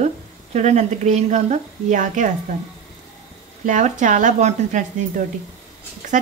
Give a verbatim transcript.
చూడండి ఎంత గ్రీన్గా ఉందో. ఈ ఆకే వేస్తాను. ఫ్లేవర్ చాలా బాగుంటుంది ఫ్రెండ్స్ దీంతో. ఒకసారి